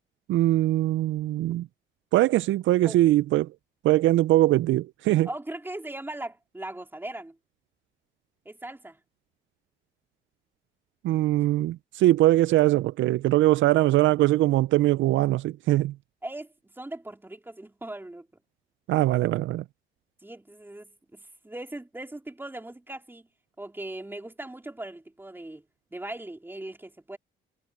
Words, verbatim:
Mm, puede que sí, puede que O, sí, puede, puede que ande un poco perdido. o creo que se llama la, la gozadera, ¿no? Es salsa. Mm, sí, puede que sea eso, porque creo que gozadera me suena algo así como un término cubano, sí. Es, son de Puerto Rico, si no mal no recuerdo. Ah, vale, vale, vale. Sí, entonces, es- de, ese- de esos tipos de música, sí, como que me gusta mucho por el tipo de, de baile, el que se puede